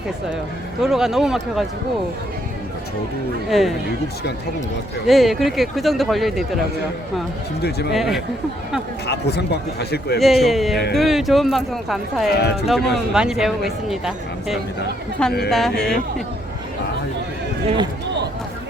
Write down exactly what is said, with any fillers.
했어요. 도로가 너무 막혀가지고. 그러니까 저도 네. 일곱 시간 타고 온 것 같아요. 네, 그렇게 그 정도 걸려야 되더라고요. 어. 힘들지만 네. 다 보상받고 가실 거예요. 예, 그렇죠? 예, 예. 네. 늘 좋은 방송 감사해요. 아, 너무 말씀. 많이 배우고 있습니다. 감사합니다. 네. 감사합니다. 네. 네. 아, 이렇게. 네.